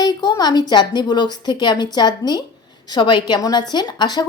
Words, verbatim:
আসসালামু আলাইকুম, আমি চাঁদনি ব্লগস থেকে আমি চাঁদনি। সবাই কেমন আছেন? আশা